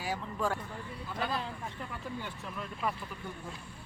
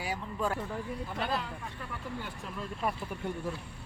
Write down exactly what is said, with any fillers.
এমন বড় আমরা পাঁচটা পাথর নিয়ে আসছি, আমরা পাঁচ পাথর ফেলতে ধরো।